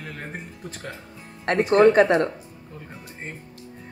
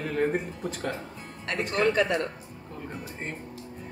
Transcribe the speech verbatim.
లేదు పుచ్చుకారు. అది కోల్కతాలో. కోల్కతా